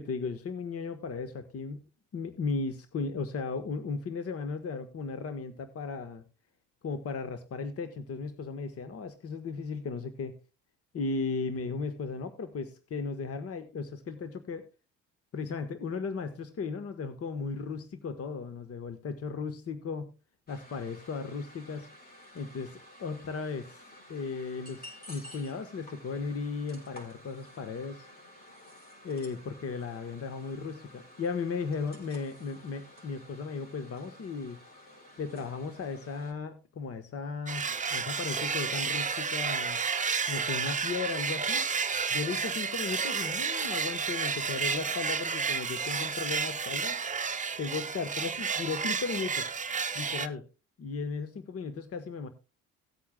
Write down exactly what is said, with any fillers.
te digo, yo soy muy ñoño para eso. Aquí mi- mis, cuñ- o sea, un, un fin de semana nos dejaron como una herramienta para, como para raspar el techo. Entonces mi esposa me decía, no, es que eso es difícil, que no sé qué. Y me dijo mi esposa, no, pero pues que nos dejaron ahí. O sea, es que el techo que, precisamente, uno de los maestros que vino nos dejó como muy rústico todo. Nos dejó el techo rústico, las paredes todas rústicas. Entonces, otra vez, eh, los- mis cuñados les tocó venir y emparejar todas esas paredes eh, porque la habían dejado muy rústica. Y a mí me dijeron, me, me- me- mi esposa me dijo, pues vamos y le trabajamos a esa, como a esa, a esa pared que quedó tan rústica, como con una piedra, algo así. Yo le hice cinco minutos y no, no aguanté, me empecé a ver la espalda porque como yo tengo un problema de espalda, tengo que estar, pero sí, duró cinco minutos, literal. Y en esos cinco minutos casi me mato.